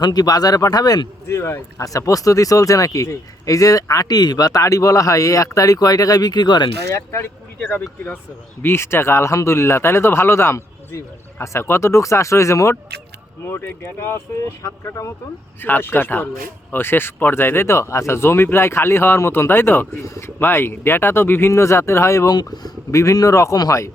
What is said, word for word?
এখন কি বাজারে পাঠাবেন? জি ভাই। আচ্ছা, প্রস্তুতি চলছে নাকি? এই যে আটি বা তাড়ি বলা হয়, এই এক তাড়ি কয় টাকায় বিক্রি করেন? ভাই এক তাড়ি কুড়ি টাকা বিক্রি হচ্ছে ভাই। বিশ টাকা, আলহামদুলিল্লাহ, তাহলে তো ভালো দাম। জি ভাই। আচ্ছা, কতটুক চাষ রয়েছে মোট? মোট এই গাটা আছে সাত কাঠা মতন। সাত কাঠা, ও শেষ পর্যায়ে, তাই তো? আচ্ছা, জমি প্রায় খালি হওয়ার মতন, তাই তো ভাই? ডেটা তো বিভিন্ন জাতের হয় এবং বিভিন্ন রকম হয়।